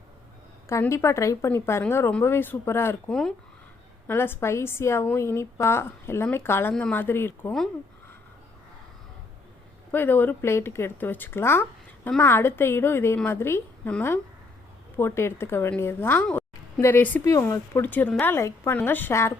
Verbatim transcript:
கண்டிப்பாக ட்ரை பண்ணி பாருங்கள், ரொம்பவே சூப்பராக இருக்கும். நல்லா ஸ்பைஸியாகவும் இனிப்பாக எல்லாமே கலந்த மாதிரி இருக்கும். இப்போ இதை ஒரு பிளேட்டுக்கு எடுத்து வச்சுக்கலாம். நம்ம அடுத்த ஈடும் இதே மாதிரி நம்ம போட்டு எடுத்துக்க வேண்டியது தான். இந்த ரெசிபி உங்களுக்கு பிடிச்சிருந்தா லைக் பண்ணுங்கள், ஷேர்